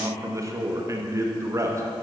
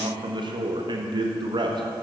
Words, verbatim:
from the shore and did the rest.